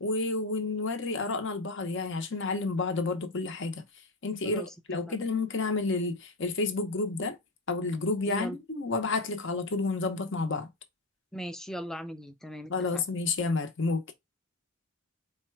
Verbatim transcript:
و- ونوري آرائنا لبعض، يعني عشان نعلم بعض برضو كل حاجة. انت ايه خلاص رأيك؟ لو كده اتفقنا. أنا ممكن اعمل ال- الفيسبوك جروب ده او الجروب يعني، يلا. وابعت لك على طول ونظبط مع بعض. ماشي، يلا اعملي، تمام، خلاص اتفقنا. ماشي يا مريم، اوكي.